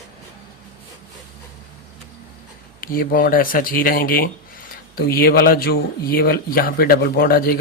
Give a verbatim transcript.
ये बॉन्ड ऐसा ही रहेंगे। तो ये वाला जो ये वाला यहाँ पे डबल बॉन्ड आ जाएगा।